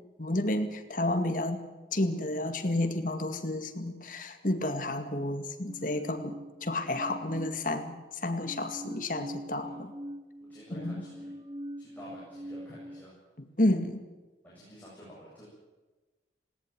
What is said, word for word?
我们这边台湾比较近的要去那些地方都是什么日本、韩国什么之类，根本就还好，那个三三个小时一下就到了。我今天来看去去大阪机要看一下，嗯。买经济舱就好了，这